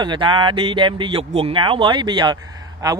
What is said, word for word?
người ta đi đem đi giục quần áo mới. Bây giờ à,